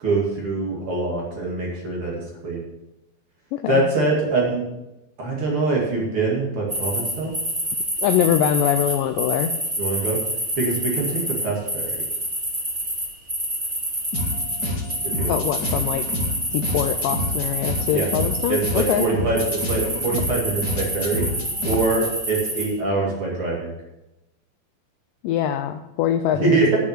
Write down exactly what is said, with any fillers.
go through a lot and make sure that it's clean. Okay. That said, and I don't know if you've been, but Provincetown? I've never been, but I really want to go there. You want to go? Because we can take the fast ferry. But what, from like Seaport, Boston area to yeah. Provincetown? It's like okay. forty-five, it's like forty-five minutes by ferry, or it's eight hours by driving. Yeah, forty-five minutes. Yeah.